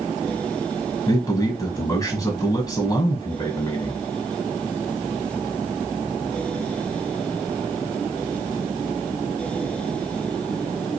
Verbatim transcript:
They believed that the motions of the lips alone convey the meaning.